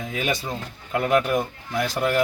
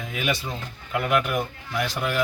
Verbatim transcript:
ALS కళ్ళ doctor Nageswararao గారు